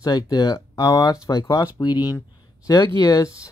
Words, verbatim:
like the hours by crossbreeding Sergius